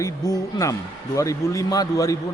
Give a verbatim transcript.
dua ribu enam, dua ribu lima, dua ribu enam